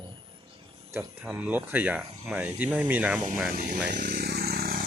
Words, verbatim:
จัดทำรถขยะใหม่ที่ไม่มีน้ำออกมาดีไหม